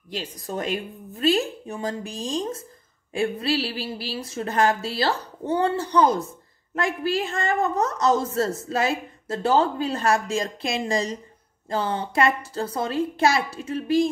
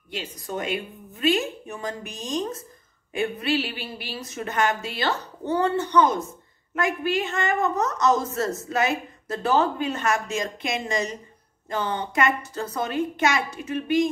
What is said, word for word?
Yes, so every human beings, every living being should have their own house. Like we have our houses, like the dog will have their kennel, uh, cat, uh, sorry, cat, it will be